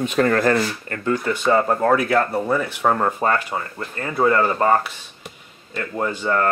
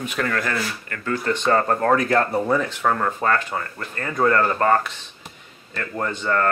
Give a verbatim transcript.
I'm just going to go ahead and, and boot this up. I've already got the Linux firmware flashed on it. With Android out of the box, it was uh,